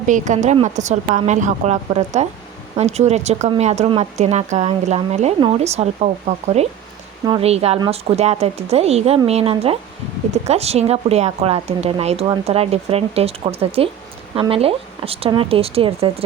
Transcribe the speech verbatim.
ಬೇಕಂದ್ರೆ ಮತ್ತು ಸ್ವಲ್ಪ ಆಮೇಲೆ ಹಾಕ್ಕೊಳಕ್ಕೆ ಬರುತ್ತೆ. ಒಂಚೂರು ಹೆಚ್ಚು ಕಮ್ಮಿ ಆದರೂ ಮತ್ತು ತಿನ್ನೋಕ್ಕಾಗಂಗಿಲ್ಲ. ಆಮೇಲೆ ನೋಡಿ ಸ್ವಲ್ಪ ಉಪ್ಪು ಹಾಕೋರಿ. ನೋಡಿರಿ ಈಗ ಆಲ್ಮೋಸ್ಟ್ ಕುದಿ ಆತೈತಿದ್ದು. ಈಗ ಮೇನ್ ಅಂದ್ರೆ ಇದಕ್ಕೆ ಶೇಂಗಾ ಪುಡಿ ಹಾಕ್ಕೊಳತ್ತೀನಿ ರೀ ನಾ. ಇದು ಒಂಥರ ಡಿಫ್ರೆಂಟ್ ಟೇಸ್ಟ್ ಕೊಡ್ತೈತಿ. ಆಮೇಲೆ ಅಷ್ಟನ್ನು ಟೇಸ್ಟಿ ಇರ್ತೈತಿ ರೀ.